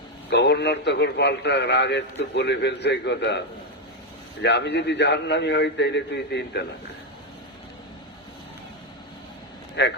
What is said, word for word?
Governor তখন পাল্টা রাগ একটু বলে ফেলছে এই কথা যে আমি যদি জাহান্নামী হই তাইলে তুই তিনটা লাখ।